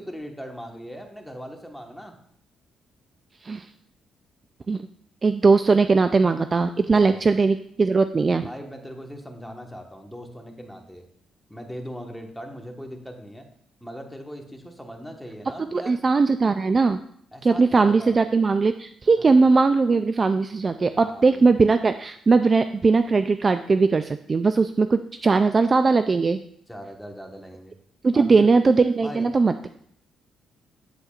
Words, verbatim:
Credit card मांग रही है, अपने घर वालों से मांगना। एक दोस्त होने के नाते मांगा था, इतना लेक्चर देने की जरूरत नहीं है। भाई मैं तेरे को सिर्फ समझाना चाहता हूँ, दोस्त होने के नाते मैं दे दूंगा क्रेडिट कार्ड, मुझे कोई दिक्कत नहीं है, मगर तेरे को इस चीज को समझना चाहिए अब ना तो तू कि यार एहसान जता रहा है ना कि अपनी एहसान क्या फैमिली से जताऊं। जाके मांग ले। ठीक है, मैं मांग लूंगी अपनी फैमिली से जाके। और हाँ देख, मैं बिना क्रे- मैं बिना बिना क्रेडिट कार्ड के भी कर सकती हूँ, बस उसमें कुछ चार हजार ज्यादा लगेंगे। चार हजार ज्यादा लगेंगे। तुझे अभी देने हैं तो दे, नहीं भाई देना तो मत दे।